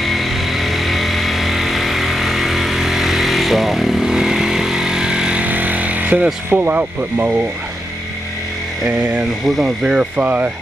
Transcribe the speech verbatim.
So it's in this full output mode, and we're going to verify